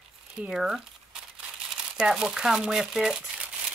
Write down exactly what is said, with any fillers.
here that will come with it.